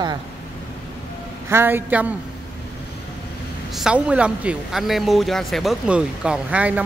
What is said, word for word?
hai trăm sáu mươi lăm triệu, anh em mua cho anh sẽ bớt mười, còn hai trăm năm mươi